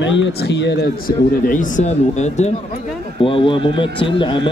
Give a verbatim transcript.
معي تخيلات ولاد عيسى الواد وهو ممثل عمل